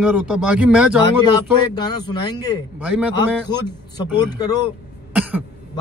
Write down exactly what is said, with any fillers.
होता। बाकी मैं चाहूंगा दोस्तों एक गाना सुनाएंगे भाई, मैं तुम्हें खुद सपोर्ट करो।